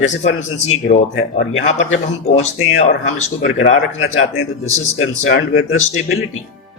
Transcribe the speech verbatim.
जैसे for instance ये growth है और यहाँ पर जब हम पहुँचते हैं और हम इसको बरकरार रखना चाहते हैं तो this is concerned with the stability.